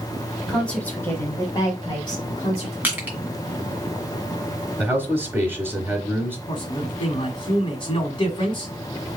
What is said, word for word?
Concerts were given, with bagpipes, concert. The house was spacious and had rooms. Of course, a little thing like you makes no difference.